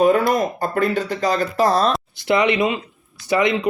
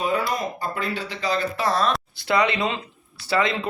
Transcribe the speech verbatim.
வரணும் அப்படின்றதுக்காகத்தான் ஸ்டாலினும் ஸ்டாலின்